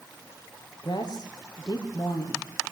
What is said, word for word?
Russ, good morning.